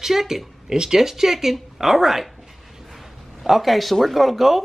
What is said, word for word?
Chicken. It's just chicken. All right. Okay, so we're going to go